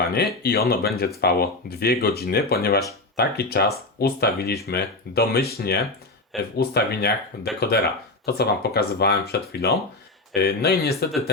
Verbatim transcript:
i ono będzie trwało dwie godziny, ponieważ taki czas ustawiliśmy domyślnie w ustawieniach dekodera. To, co Wam pokazywałem przed chwilą. No i niestety ten